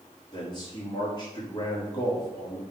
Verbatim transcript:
Thence he marched to Grand Gulf on